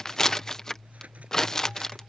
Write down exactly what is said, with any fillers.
(no speech)